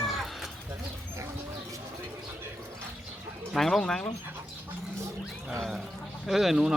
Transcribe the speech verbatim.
นั่งลงนั่งลงเออเออหนู